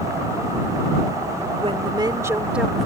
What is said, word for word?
When the men jumped up